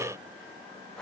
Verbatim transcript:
(no speech)